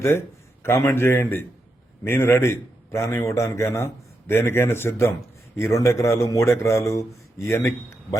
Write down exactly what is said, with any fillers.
అయితే కామెంట్ చేయండి. నేను రెడీ, ప్రాణం ఇవ్వడానికైనా దేనికైనా సిద్ధం. ఈ రెండు ఎకరాలు మూడు ఎకరాలు ఇవన్నీ